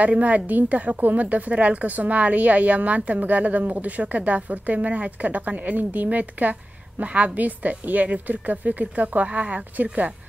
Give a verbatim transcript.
arrimaha diinta xukuumadda federaalka Soomaaliya ayaa maanta magaalada Muqdisho ka daafurtay manhajka dhaqan celin diimeedka maxaabiista iyo ciribtirka fikirka kooxaha xagjirka